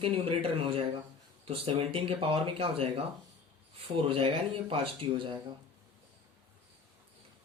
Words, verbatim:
के न्यूमरेटर में हो जाएगा, तो सेवनटीन के पावर में क्या हो जाएगा, फोर हो जाएगा, यानी ये पॉजिटिव हो जाएगा।